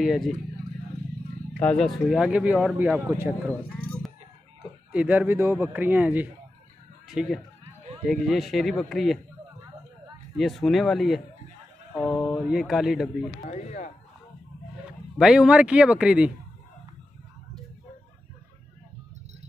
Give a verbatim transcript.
है जी, ताज़ा सुई। आगे भी और भी आपको चेक करवाते। तो इधर भी दो बकरियां हैं जी, ठीक है। एक ये शेरी बकरी है, ये सोने वाली है, और ये काली डब्बी है। भाई उम्र की है बकरी दी?